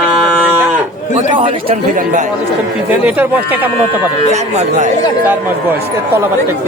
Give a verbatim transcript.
এটার বয়সটা কেমন হতে পারে? চার মাস ভাই, চার মাস বয়স। এর তলাবারটা